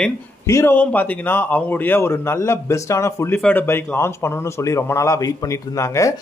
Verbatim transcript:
ஹீரோவும் பார்த்தீங்கன்னா அவங்களுடைய ஒரு நல்ல பெஸ்ட்டான ஃபுல்லி ஃபேர்டு பைக் லான்ச் பண்ணணும்னு சொல்லி ரொம்ப நாளாக வெயிட் பண்ணிட்டு இருந்தாங்க.